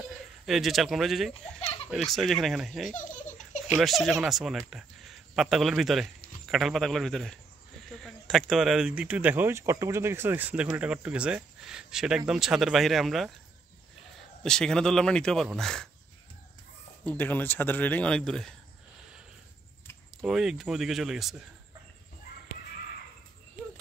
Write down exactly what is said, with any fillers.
এই যে চাল কুমড়া যে দেখছো যেখানে এখানে এই ফুল আসছে যখন আসবো না একটা পাতাগুলোর ভিতরে কাঁঠাল পাতাগুলোর ভিতরে থাকতে পারে। আর একটু দেখো কট্টু পর্যন্ত দেখুন এটা কট্টু গেছে, সেটা একদম ছাদের বাইরে, আমরা তো সেখানে ধরলে আমরা নিতেও পারবো না। দেখুন ছাদের রেলিং অনেক দূরে, ওই একদম ওইদিকে চলে গেছে।